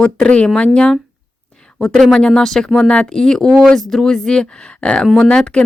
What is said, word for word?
отримання. Отримання наших монет. І ось, друзі, монетки